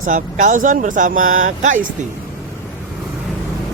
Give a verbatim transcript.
Kak Ozon bersama Kak Isti.